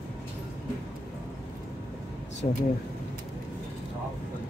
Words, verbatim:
So here.